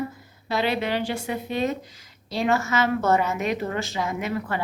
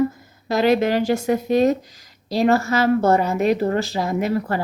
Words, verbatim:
برای برنج سفید. اینو هم بارنده درشت رنده میکنم